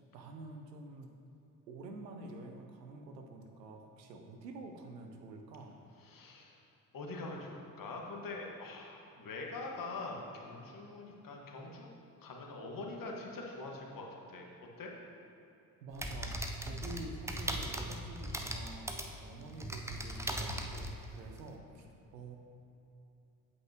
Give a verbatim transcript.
나는 좀 오랜만에 여행을 가는 거다 보니까 혹시 어디로 가면 좋을까? 어디 가면 좋을까? 근데 아, 외가가 경주니까 경주 가면 어머니가 진짜 좋아하실 것 같은데 어때? 맞아. 거기 사실 어머니도 되게 좋아하시고 그래서 어